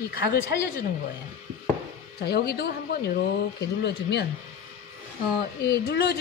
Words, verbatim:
이 각을 살려주는 거예요. 자, 여기도 한번 이렇게 눌러주면 어, 이 눌러주